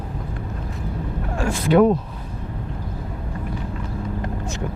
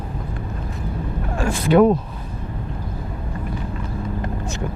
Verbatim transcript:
Let's go. Let's go.